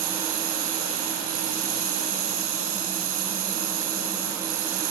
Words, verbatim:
(no speech)